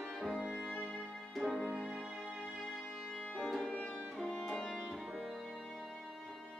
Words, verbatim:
(no speech)